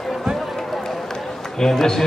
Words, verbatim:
And this is